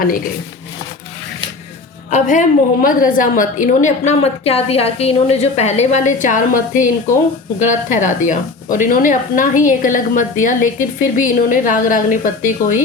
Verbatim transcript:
माने गए। अब है मोहम्मद रज़ा मत। इन्होंने अपना मत क्या दिया कि इन्होंने जो पहले वाले चार मत थे इनको गलत ठहरा दिया और इन्होंने अपना ही एक अलग मत दिया, लेकिन फिर भी इन्होंने राग रागनी पत्ती को ही